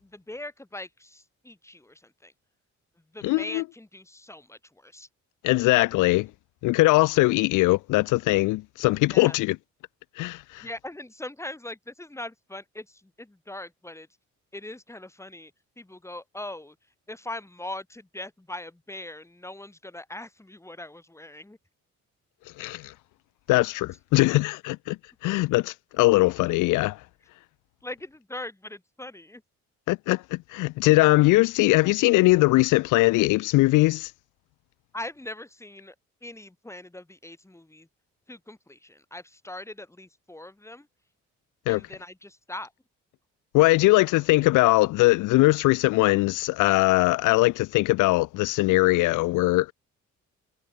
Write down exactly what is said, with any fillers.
the bear could like eat you or something. The man Mm, can do so much worse. exactly. And could also eat you. That's a thing some people Yeah. do. Yeah, and then sometimes like this is not fun. It's it's dark, but it's it is kind of funny. People go, "Oh, if I'm mauled to death by a bear, no one's gonna ask me what I was wearing." That's true. That's a little funny, yeah. Like it's dark, but it's funny. Did um you see have you seen any of the recent Planet of the Apes movies? I've never seen any Planet of the Apes movies to completion. I've started at least four of them, and Okay. then I just stopped. Well, I do like to think about the the most recent ones. Uh, I like to think about the scenario where